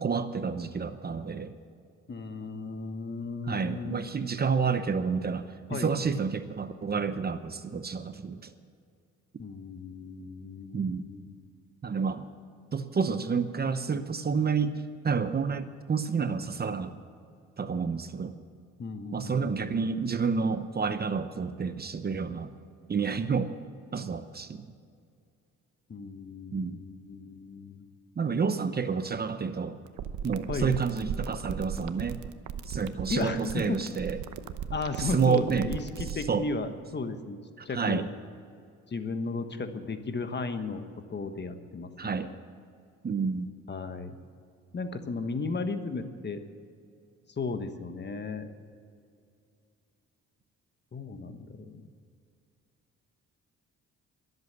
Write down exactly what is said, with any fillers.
困ってた時期だったので、うーはい。まあ、ん。ひ時間はあるけども、みたいな、はい。忙しい人に結構憧れてたんですけど、どちらかというと。うーうん。ん。なんでまあ、と当時の自分からすると、そんなに、多分本来、本質的なのは刺さらなかったと思うんですけど、うんうんうまあ、それでも逆にん。自分のこうあり方を肯定してくれるような意味合いの、まあ、ちょっとあったし、うーうん。ん。なんか、洋さん結構どちらかというと、もうはい。そういう感じの生き方されてますもんね。すごいこう仕いや、事をセーブして、ああ、そう相撲をそうですね。意ね、識的には、そそうですね。ちっちゃう。はい。く、自分のどっちかというとできる範囲のことでやってますね。はい。うん。はい。なんかそのミニマリズムって、そうですよね。どうなんだろう。